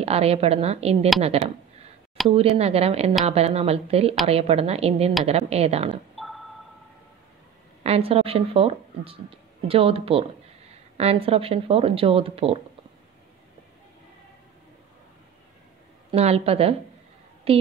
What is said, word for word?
അറിയപ്പെടുന്ന ഇന്ത്യൻ നഗരം? സൂര്യനഗരം എന്ന അപരനാമത്തിൽ അറിയപ്പെടുന്ന ഇന്ത്യൻ നഗരം ഏതാണ്? Answer option four Jodhpur. Answer option four Jodhpur. നാൽപ്പത്